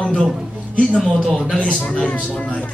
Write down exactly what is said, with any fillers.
Hit na mo to, dali so na so na